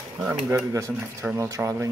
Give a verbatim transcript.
I'm glad we doesn't have thermal throttling.